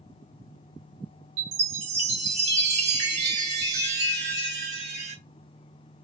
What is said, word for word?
(no speech)